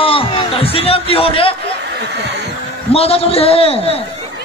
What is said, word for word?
कैसे नाम की हो रे माता चली है